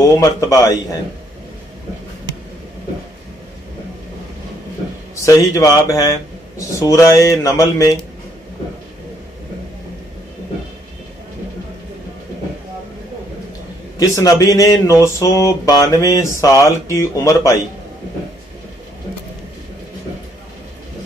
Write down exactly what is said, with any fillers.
दो मर्तबा आई है। सही जवाब है सूरह नमल में किस नबी ने नौ सौ बानवे साल की उम्र पाई?